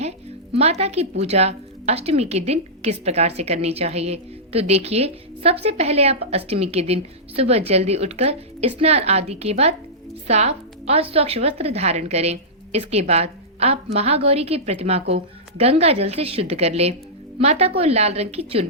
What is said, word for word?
है माता की पूजा अष्टमी के दिन किस प्रकार से करनी चाहिए। तो देखिए, सबसे पहले आप अष्टमी के दिन सुबह जल्दी उठकर स्नान आदि के बाद साफ और स्वच्छ वस्त्र धारण करें। इसके बाद आप महागौरी की प्रतिमा को गंगा जल से शुद्ध कर लें। माता को लाल रंग की चुनरी